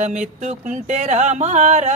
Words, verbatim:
మెత్తుకుంటే రామారా